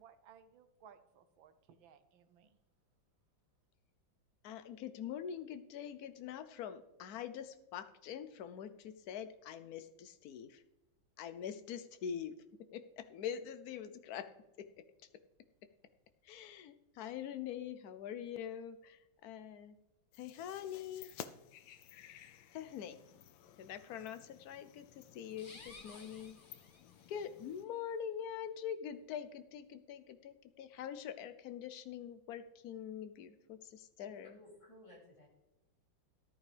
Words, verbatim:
What are you grateful for today, Amy? Uh, good morning, good day, good now from, I just walked in from what you said. I missed Steve. I missed Steve. Mister Steve was granted. Hi, Renee. How are you? Uh, Tehani. Tehani. Did I pronounce it right? Good to see you. Good morning. Good morning, Andrew. Good day, good day, good day, good day, good day. How's your air conditioning working, beautiful sister? Cooler today.